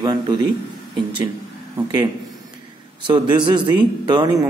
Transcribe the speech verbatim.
given to the engine. Okay, so this is the turning